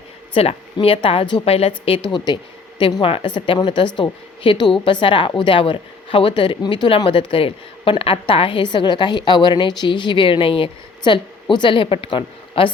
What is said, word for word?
चला मी आता झोपायलाच येत होते. तेव्हा सत्या म्हणत असतो, हे तू पसारा उद्यावर, हवं तर मी तुला मदत करेल, पण आत्ता हे सगळं काही आवरण्याची ही वेळ नाही आहे. चल उचल हे पटकन. असं